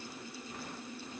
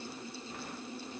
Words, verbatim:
(no speech)